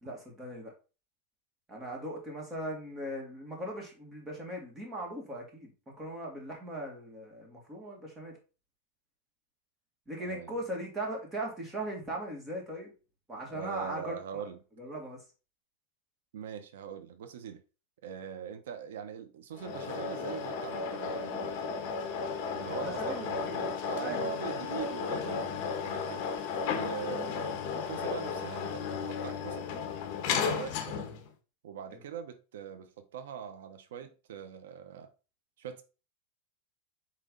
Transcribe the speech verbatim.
لا صدقني لا. انا دقت مثلا المكرونه بش... بالبشاميل دي معروفه اكيد، مكرونه باللحمه المفرومه والبشاميل. لكن اه الكوسه دي تعرف, تعرف تشرح لي بتتعمل ازاي طيب؟ وعشان انا آه، أجر... هقول اجربها بس. ماشي هقول لك. بص يا سيدي، آه انت يعني صوص البشاميل زي ما انت متعود هو بشاميل اكيد، ايوه كل الدقيق وكل الكلام ده. آه بتسلق نص الكيلو نص كيلو بس، وبعد كده بت بتحطها على شويه آه شويه